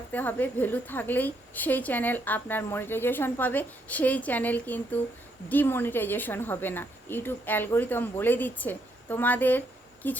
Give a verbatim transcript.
রাখতে হবে। ভ্যালু থাকলেই সেই চ্যানেল আপনার মনিটাইজেশন পাবে, সেই চ্যানেল কিন্তু ডিমনিটাইজেশন হবে না। ইউটিউব অ্যালগোরিদম বলে দিচ্ছে তোমাদের কিছু